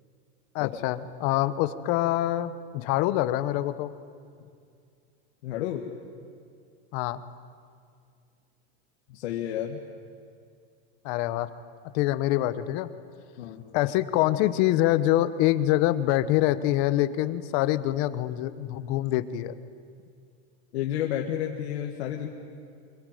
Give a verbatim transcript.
अच्छा। अ, उसका झाड़ू लग रहा है मेरे को तो। झाड़ू। हाँ। सही है यार। अरे वाह। ठीक है, मेरी बात है, ठीक है। हाँ। ऐसी कौन सी चीज है जो एक जगह बैठी रहती है लेकिन सारी दुनिया घूम घूम देती है? एक जगह बैठी रहती है सारी दुनिया।